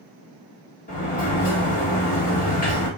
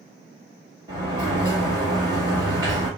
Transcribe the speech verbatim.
(no speech)